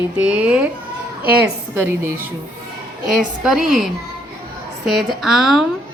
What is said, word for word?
રીતે એસ કરી દઈશું. એસ કરીને સહેજ આમ